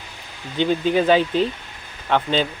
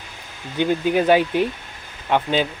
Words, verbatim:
জিপের দিকে যাইতেই আপনার